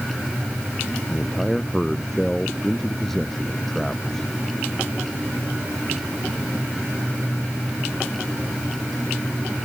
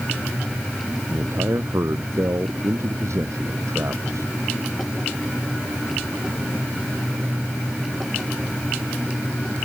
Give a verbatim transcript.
The entire herd fell into the possession of the trappers.